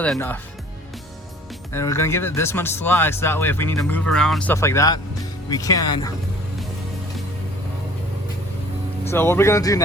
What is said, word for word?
enough. And we're gonna give it this much slack so that way if we need to move around, stuff like that, we can. So what we're gonna do now